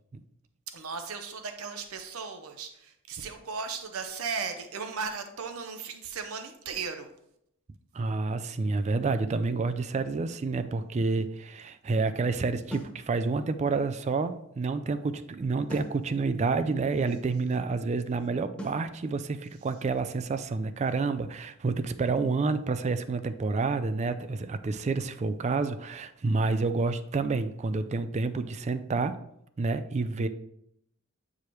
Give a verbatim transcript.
Nossa, eu sou daquelas pessoas que se eu gosto da série, eu maratono num fim de semana inteiro. Ah, sim, é verdade. Eu também gosto de séries assim, né? Porque é aquelas séries tipo que faz uma temporada só, não tem a, conti- não tem a continuidade, né? E ali termina, às vezes, na melhor parte e você fica com aquela sensação, né? Caramba, vou ter que esperar um ano para sair a segunda temporada, né? A terceira, se for o caso. Mas eu gosto também, quando eu tenho tempo de sentar, né? E ver.